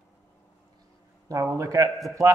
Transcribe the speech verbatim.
Now we'll look at the plastic.